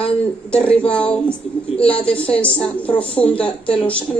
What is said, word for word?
han derribado la defensa profunda de los